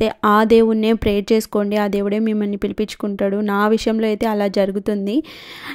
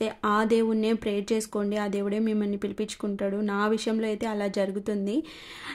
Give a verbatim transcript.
ఆ దేవుణ్ణే ప్రేయర్ చేసుకోండి, ఆ దేవుడే మిమ్మల్ని పిలిపించుకుంటాడు. నా విషయంలో అయితే అలా జరుగుతుంది.